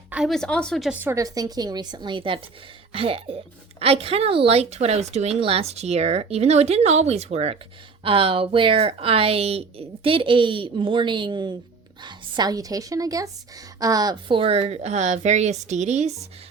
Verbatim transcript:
I was also just sort of thinking recently that I, I kind of liked what I was doing last year, even though it didn't always work, uh, where I did a morning salutation, I guess, uh, for uh, various deities.